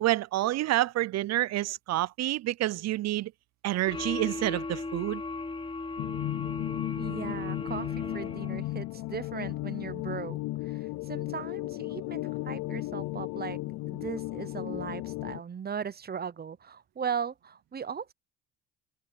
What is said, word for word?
when all you have for dinner is coffee because you need energy instead of the food? Yeah, coffee for dinner hits different when you're broke. Sometimes you even hype yourself up like this is a lifestyle, not a struggle. Well, we all